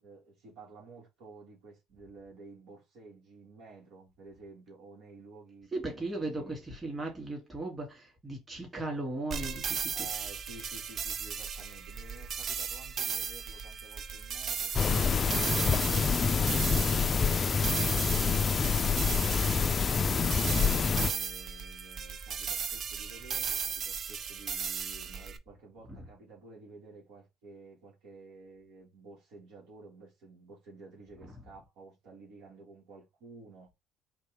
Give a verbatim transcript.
eh, si parla molto di questi, del- dei borseggi in metro, per esempio, o nei luoghi Sì, perché io vedo turistici. questi filmati YouTube di Cicalone, di tutti questi... Eh, sì, sì, sì, sì, sì, esattamente. Mi è capitato anche di vederlo tante volte in metro, poi eh, capita spesso di vederlo, capita spesso di... magari qualche volta capita pure di vedere qualche, qualche borseggiatore o borse- borseggiatrice che scappa o sta litigando con qualcuno.